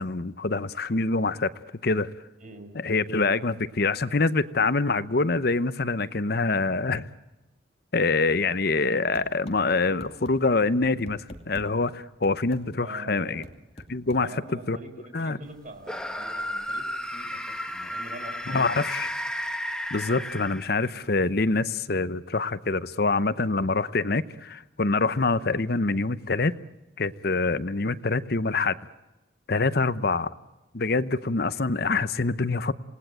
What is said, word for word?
ناخدها مثلا خميس جمعة سبت كده. مم. هي بتبقى أجمل بكتير عشان في ناس بتتعامل مع الجونة زي مثلا أكنها آه، يعني آه، ما- آه، خروجه النادي مثلا اللي هو هو في ناس بتروح اه آه، خميس جمعة سبت بتروح الفريق الفريق آه، متوقع يعني ما بيخليش تكتيك اساسا يعني انا بلعب ما كوره اعرفش بالظبط. فانا مش عارف آه، ليه الناس آه، بتروحها كده. بس هو عامة لما رحت هناك كنا رحنا تقريبا من يوم الثلاث. كانت آه، من يوم الثلاث ليوم الاحد. ثلاثة أربعة بجد كنا أصلا حاسين الدنيا فاضية.